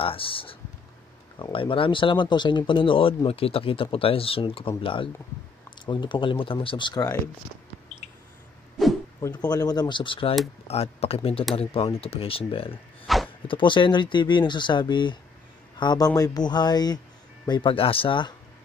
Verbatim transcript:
taas. Okay, maraming salamat po sa inyong panonood. Magkita-kita po tayo sa sunod ko pang vlog. Huwag niyo pong kalimutan mag-subscribe. Huwag niyo pong kalimutan mag-subscribe at pakipindot na rin po ang notification bell. Ito po sa Henry T V nagsasabi, habang may buhay, may pag-asa.